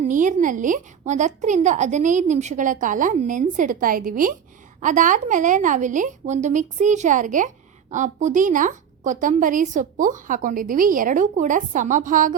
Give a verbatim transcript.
ನೀರಿನಲ್ಲಿ ಒಂದು ಹತ್ತರಿಂದ ಹದಿನೈದು ನಿಮಿಷಗಳ ಕಾಲ ನೆನೆಸಿಡ್ತಾ ಇದ್ದೀವಿ. ಅದಾದಮೇಲೆ ನಾವಿಲ್ಲಿ ಒಂದು ಮಿಕ್ಸಿ ಜಾರ್ಗೆ ಪುದೀನ, ಕೊತ್ತಂಬರಿ ಸೊಪ್ಪು ಹಾಕ್ಕೊಂಡಿದ್ದೀವಿ. ಎರಡೂ ಕೂಡ ಸಮಭಾಗ